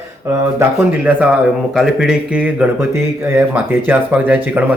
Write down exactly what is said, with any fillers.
दाखोवन दिल्लें आसा मुखाल्ले पिळगेक की गणपतीक हे मातयेचे आसपाक जाय, चिकण